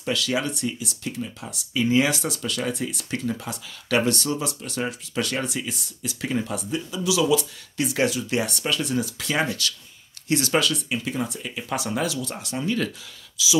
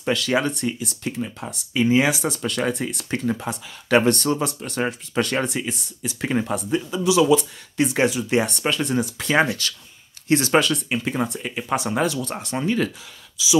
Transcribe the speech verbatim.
speciality is pick and pass. Iniesta's speciality is pick and pass. David Silva's speciality is, is pick and pass. Those are what these guys do. They are specialists in his Pjanic. He's a specialist in picking out a, a pass, and that is what Arsenal needed. So